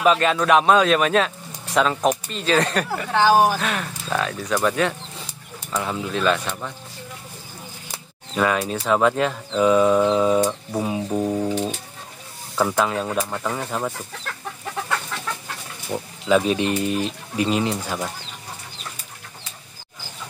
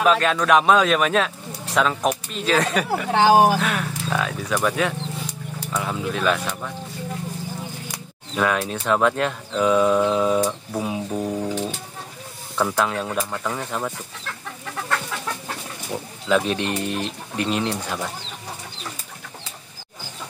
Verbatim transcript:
bagian anu damel ya banyak sareng kopi aja. Nah ini sahabatnya, alhamdulillah sahabat. Nah ini sahabatnya eh, bumbu kentang yang udah matangnya sahabat tuh. Oh, lagi didinginin sahabat.